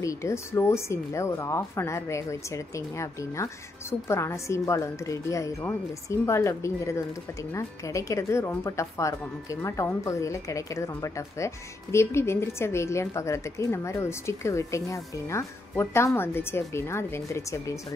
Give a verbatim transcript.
சொல்லிட்டு ஸ்லோ சிம்மில் ஒரு ஆஃப் அன் ஹவர் வேக வச்சு எடுத்தீங்க அப்படின்னா சூப்பரான சீம்பால் வந்து ரெடி ஆயிரும். இந்த சீம்பால் அப்படிங்கிறது வந்து பார்த்திங்கன்னா கிடைக்கிறது ரொம்ப டஃப்பாக இருக்கும். முக்கியமாக டவுன் பகுதியில் கிடைக்கிறது ரொம்ப டஃப்பு. இது எப்படி வெந்துருச்சா வேகலையான்னு பார்க்குறதுக்கு இந்த மாதிரி ஒரு ஸ்டிக்கை விட்டீங்க அப்படின்னா ஒட்டாமல் வந்துச்சு அப்படின்னா அது வெந்துருச்சு அப்படின்னு சொல்லி